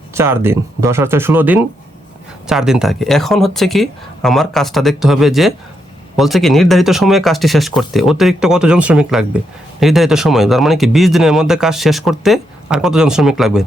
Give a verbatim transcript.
চার দিন, দশ আর ছয় ষোলো দিন, চার দিন থাকে। এখন হচ্ছে কি আমার কাজটা দেখতে হবে যে বলছে কি নির্ধারিত সময়ে কাজটি শেষ করতে অতিরিক্ত কতজন শ্রমিক লাগবে। নির্ধারিত সময় তার মানে কি বিশ দিনের মধ্যে কাজ শেষ করতে আর কতজন শ্রমিক লাগবে,